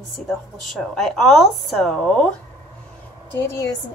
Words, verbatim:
see the whole show. I also did use an